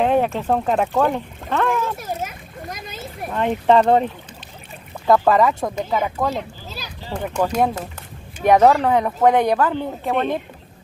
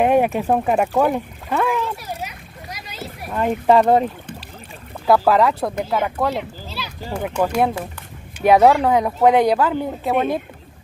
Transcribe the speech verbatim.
Ella que son caracoles. Ay, ahí está Dori. Caparachos de caracoles. Recorriendo. De adorno se los puede llevar, mire qué bonito.